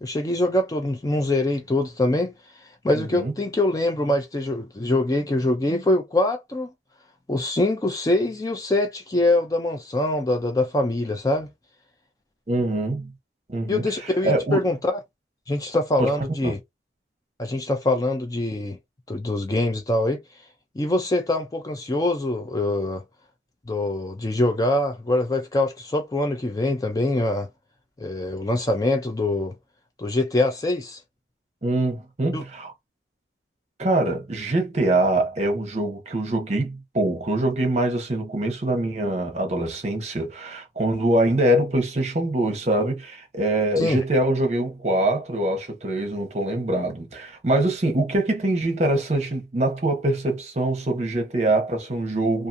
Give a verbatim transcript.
Eu cheguei a jogar todo, não zerei todo também, mas o que eu Uhum. tenho que eu lembro mais de ter jo- joguei, que eu joguei, foi o quatro, o cinco, o seis e o sete, que é o da mansão, da, da, da família, sabe? Uhum. E eu, Uhum. deixa, eu ia É, te o- perguntar, a gente está pode falando perguntar. de, a gente está falando de, do- dos games e tal aí, e você tá um pouco ansioso, ah, do, de jogar, agora vai ficar acho que só pro ano que vem também, ah, é, o lançamento do, do G T A seis. Uhum. Cara, G T A é um jogo que eu joguei pouco. Eu joguei mais assim no começo da minha adolescência, quando ainda era o PlayStation dois, sabe? É, Sim. G T A eu joguei o quatro, eu acho o três, eu não tô lembrado. Mas assim, o que é que tem de interessante na tua percepção sobre G T A para ser um jogo